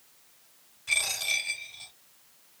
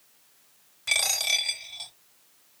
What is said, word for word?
(no speech)